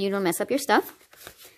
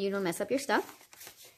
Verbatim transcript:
You don't mess up your stuff.